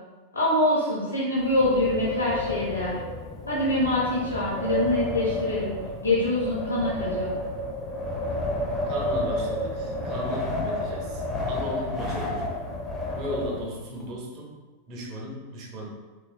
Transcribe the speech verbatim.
Ama olsun, seninle bu yolda yürümek her şeye değer. Hadi Memati'yi çağır, planı netleştirelim. Gece uzun, kan akacak. Kanla başladık, kanla biteceğiz. Ama unutma Çetin. Bu yolda dostum dostum, düşmanım düşmanım.